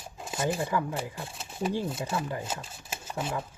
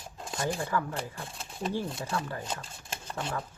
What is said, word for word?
ใครก็ทำได้ครับผู้ยิ่งก็ทำได้ครับสำหรับ